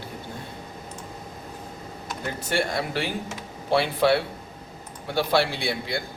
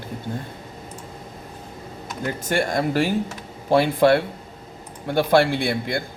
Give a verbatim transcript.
let's say I am doing zero point five मतलब five milliampere